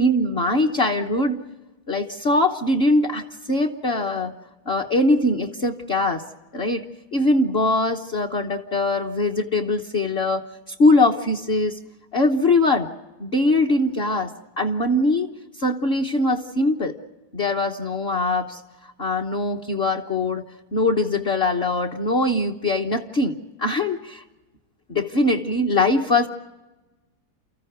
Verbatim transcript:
In my childhood, like shops didn't accept uh, uh, anything except cash, right? Even boss, uh, conductor, vegetable seller, school offices, everyone dealt in cash, and money circulation was simple. There was no apps, uh, no Q R code, no digital alert, no U P I, nothing. And definitely life was